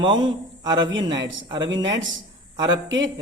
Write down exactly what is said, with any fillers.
among Arabian nights, Arabian nights अरब के